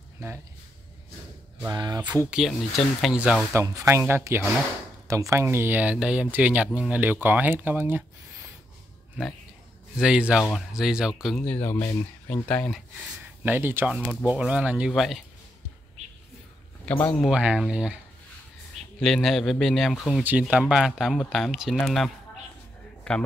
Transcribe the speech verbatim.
Đấy. Và phụ kiện thì chân phanh dầu, tổng phanh các kiểu đó. Tổng phanh thì đây em chưa nhặt nhưng là đều có hết các bác nhé. Đấy. Dây dầu, dây dầu cứng, dây dầu mềm, phanh tay này. Đấy thì chọn một bộ nó là như vậy. Các bác mua hàng thì liên hệ với bên em không chín tám ba tám một tám chín năm năm.